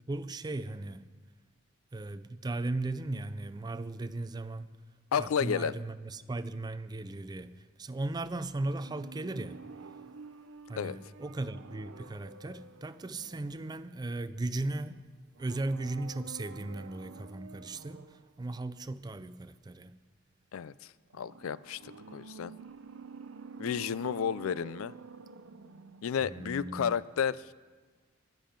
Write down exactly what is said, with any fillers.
Hulk şey hani e, daha demin dedin ya hani Marvel dediğin zaman Akla aklıma gelen. Iron Man ve Spider-Man geliyor diye. Mesela onlardan sonra da Hulk gelir ya. Hani Evet. o kadar büyük bir karakter. Doctor Strange'in ben e, gücünü, özel gücünü çok sevdiğimden dolayı kafam karıştı. Ama Hulk çok daha büyük karakter ya. Evet. Halka yapıştırdık o yüzden. Vision mu Wolverine mi? Yine büyük Hmm. karakter